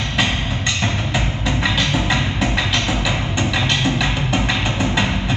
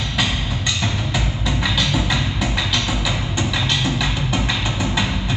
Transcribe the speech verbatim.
(no speech)